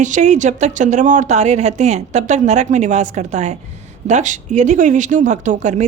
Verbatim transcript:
निश्चय ही जब तक चंद्रमा और तारे रहते हैं तब तक नरक में निवास करता है। दक्ष, यदि कोई विष्णु भक्त होकर